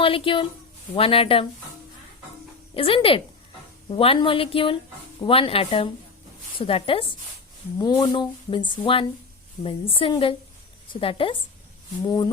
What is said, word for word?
molecule, one atom, isn't it? One molecule, one atom. So that is mono, means one, means single. So that is mono.